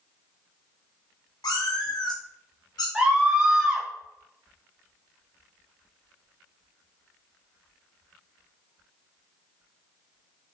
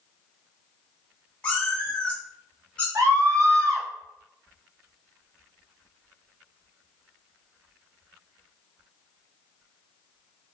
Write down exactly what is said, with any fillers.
(no speech)